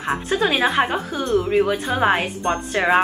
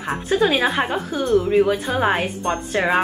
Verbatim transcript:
ค่ะซึ่งตัวนี้นะคะก็คือ Revitalize Spot Serum